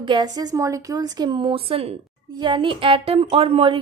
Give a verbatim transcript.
gases molecules के motion यानी atom और मॉलिक्यूल